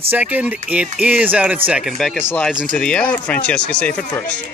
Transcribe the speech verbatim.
Second, it is out at second. Becca slides into the out. Francesca safe at first.